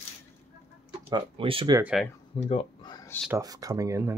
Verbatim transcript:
But we should be okay. We got stuff coming in.